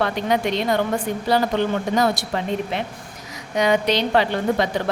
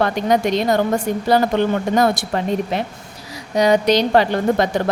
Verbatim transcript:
பார்த்திங்கன்னா தெரியும், நான் ரொம்ப சிம்பிளான பொருள் மட்டும்தான் வச்சு பண்ணியிருப்பேன். தேன் பாட்டில் வந்து பத்து ரூபாய்